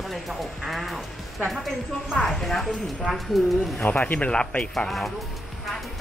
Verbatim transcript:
ก็เลยจะอบอ้าวแต่ถ้าเป็นช่วงบ่ายไปแล้วจนถึงกลางคืนอ๋อพระอาทิตย์มันรับไปอีกฝั่งเนาะ